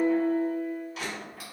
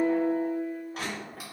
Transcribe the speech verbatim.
(no speech)